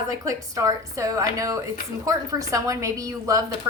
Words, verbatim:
as I clicked start, so I know it's important for someone. Maybe you love the